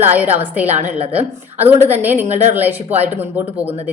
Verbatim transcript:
ആയ ഒരു അവസ്ഥയിലാണ് ഉള്ളത്. അതുകൊണ്ട് തന്നെ നിങ്ങളുടെ റിലേഷൻഷിപ്പുമായിട്ട് മുൻപോട്ട് പോകുന്നതിന്